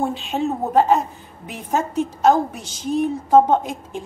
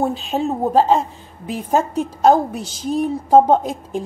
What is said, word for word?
حلو بقى بيفتت او بيشيل طبقة